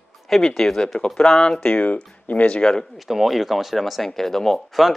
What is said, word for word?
蛇っていうとやっぱりこうプラーンっていうイメージがある人もいるかもしれませんけれども、不安定